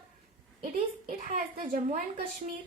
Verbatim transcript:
It is. It has the Jammu and Kashmir,